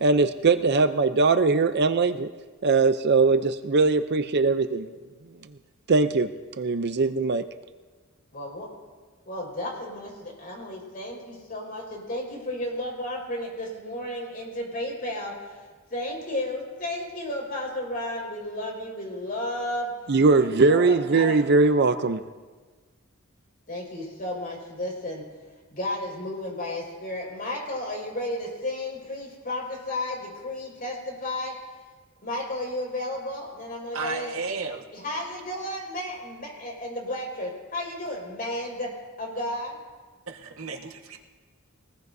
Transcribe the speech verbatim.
And it's good to have my daughter here, Emily. Uh, so I just really appreciate everything. Thank you. We received the mic. Well, well, definitely, Mister Emily, thank you so much. And thank you for your love offering it this morning into PayPal. Thank you. Thank you, Apostle Ron. We love you. We love you. You are very, very, very welcome. Thank you so much. Listen, God is moving by His Spirit. Michael, are you ready to sing, preach, prophesy, decree, testify? Michael, are you available? Then I'm gonna I am. How you doing, man? man? In the black church. How you doing, man of God? Man of God.